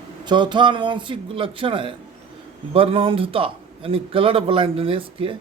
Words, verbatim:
चौथा अनुवांशिक लक्षण है वर्णोन्धता यानी कलर ब्लाइंडनेस के